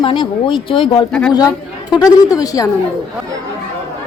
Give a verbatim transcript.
মানে হইচই গল্প গুজব ছোটদেরই তো বেশি আনন্দ।